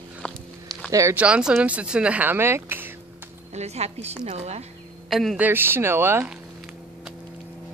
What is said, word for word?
There, John sometimes sits in the hammock. And there's Happy Shanoa. And there's Shanoa.